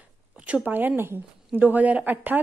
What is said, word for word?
छुपाया नहीं। दो हज़ार अठारह